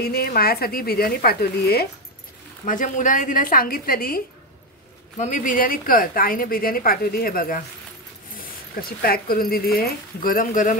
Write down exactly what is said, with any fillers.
तिने माझ्यासाठी बिर्याणी पाठवली आहे। माझ्या मुलाने तिला सांगितलेली मम्मी बिर्याणी कर, तर आईने बिर्याणी पाठवली। हे बघा कशी पॅक करून दिली आहे, गरम गरम